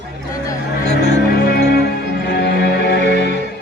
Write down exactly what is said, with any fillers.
(no speech)